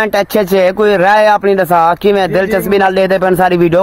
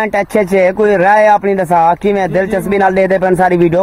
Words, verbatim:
अच्छे अच्छे कोई राय अपनी दसा कि मैं दिलचस्पी नाल देखदे पैन सारी वीडियो।